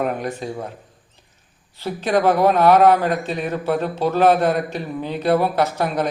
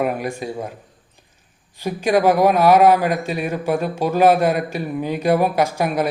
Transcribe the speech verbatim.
செய்வார். சுக்கிர பகவான் ஆறாம் இடத்தில் இருப்பது பொருளாதாரத்தில் மிகவும் கஷ்டங்களை